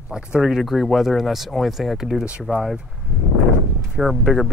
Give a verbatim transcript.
like thirty degree weather, and that's the only thing I could do to survive. And if, if you're a bigger